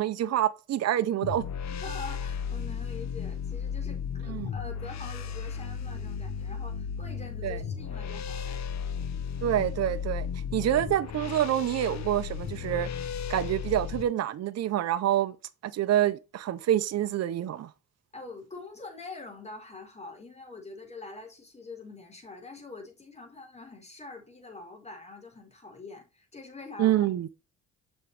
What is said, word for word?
一句话一点也听不懂。我能理解，其实就是隔、嗯、呃隔行如隔山嘛这种感觉，然后过一阵子就适应了就好了。对对对，你觉得在工作中你也有过什么就是感觉比较特别难的地方，然后啊觉得很费心思的地方吗？哎，我工作内容倒还好，因为我觉得这来来去去就这么点事儿，但是我就经常碰到那种很事儿逼的老板，然后就很讨厌。这是为啥？嗯。